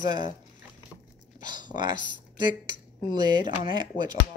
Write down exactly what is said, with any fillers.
a plastic lid on it, which a lot